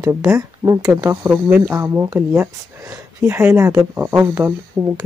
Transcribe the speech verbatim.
ده ممكن تخرج من أعماق اليأس، في حالة هتبقى أفضل وممكن